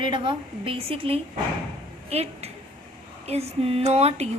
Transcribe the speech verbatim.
Basically, it is not